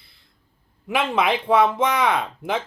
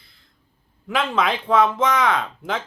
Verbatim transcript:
นั่นหมายความว่านะ